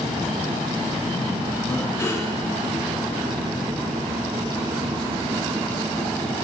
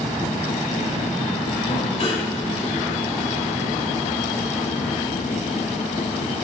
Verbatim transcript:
(no speech)